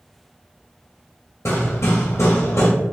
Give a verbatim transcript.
(no speech)